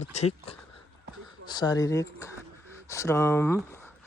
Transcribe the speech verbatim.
आर्थिक, शारीरिक श्रम